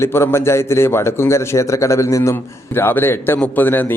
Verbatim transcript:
പള്ളിപ്പുറം പഞ്ചായത്തിലെ വടക്കുംകര ക്ഷേത്രക്കടവിൽ നിന്നും രാവിലെ എട്ട് മുപ്പതിന്